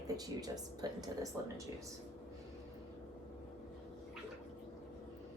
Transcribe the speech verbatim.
that you just put into this lemon juice.